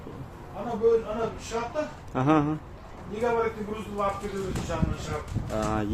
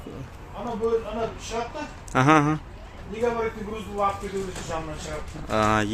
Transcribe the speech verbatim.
Ana böyle ana şapta. Aha aha. Niye var ki bruzlu vakti görürsün canlı şap. Aa